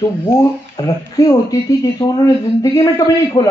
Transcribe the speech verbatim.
तो वो रखी होती थी जिसे उन्होंने जिंदगी में कभी नहीं खोला।